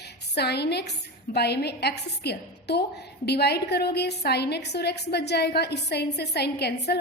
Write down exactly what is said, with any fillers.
sine x by में x square, तो divide करोगे साइन एक्स और एक्स बच जाएगा, इस साइन से साइन कैंसिल